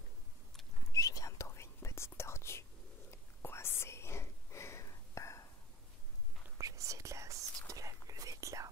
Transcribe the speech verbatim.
Je viens de trouver une petite tortue coincée. Euh, donc je vais essayer de la, de la lever de là.